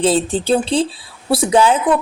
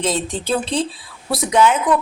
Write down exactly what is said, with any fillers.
गई थी, क्योंकि उस गाय को